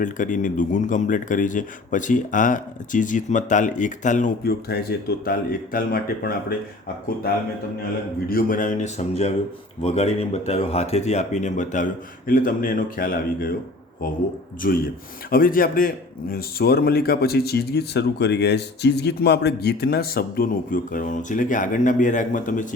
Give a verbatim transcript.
Complete કરીને દુગુન complete કરી છે. પછી આ ચીજ ગીતમાં તાલ એક તાલનો ઉપયોગ થાય છે, તો તાલ એક તાલ માટે પણ આપણે આખો તાલ મેં તમને અલગ વિડીયો બનાવીને સમજાવ્યો, વગાડીને બતાવ્યો, હાથેથી આપીને બતાવ્યો, એટલે તમને એનો ખ્યાલ આવી ગયો હોવો જોઈએ. હવે જે આપણે સ્વર મલ્લિકા પછી ચીજ ગીત શરૂ કરી ગયા છે, ચીજ ગીતમાં આપણે ગીતના શબ્દોનો ઉપયોગ કરવાનો છે, એટલે કે આગળના બે રાગમાં તમે